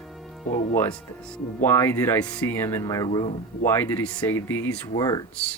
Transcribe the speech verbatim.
Or was this? Why did I see him in my room? Why did he say these words?